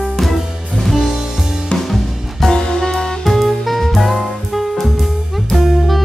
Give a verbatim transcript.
(no speech)